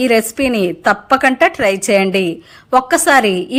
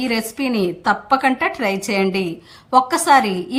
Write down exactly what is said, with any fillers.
ఈ రెసిపీని తప్పకుండా ట్రై చేయండి. ఒక్కసారి ఈ